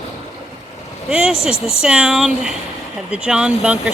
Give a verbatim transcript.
This is the sound of the John Bunker